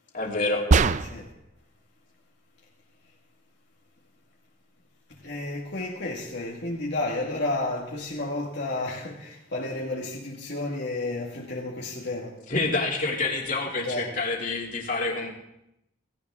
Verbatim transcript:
È vero. Sì. E que- questo è, quindi dai, allora la prossima volta parleremo alle istituzioni e affronteremo questo tema. Quindi dai, ci organizziamo per Dai. cercare di, di fare con